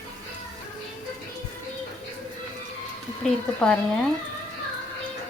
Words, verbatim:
இப்படி இருக்குது பாருங்கள்.